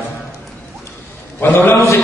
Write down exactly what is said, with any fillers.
Cuando hablamos de